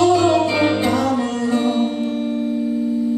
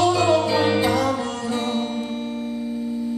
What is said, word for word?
(no speech)